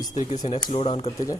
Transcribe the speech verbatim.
इस तरीके से नेक्स्ट लोड ऑन करते जाएं।